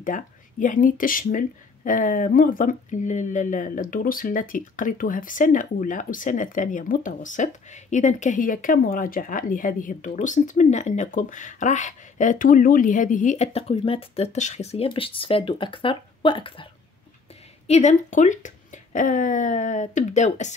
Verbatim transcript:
يعني تشمل آه معظم الدروس التي قريتها في سنة أولى وسنة ثانية متوسط. إذا كهي كمراجعة لهذه الدروس. نتمنى أنكم راح آه تولوا لهذه التقويمات التشخيصية باش تستفادوا أكثر وأكثر. إذا قلت آه تبدأوا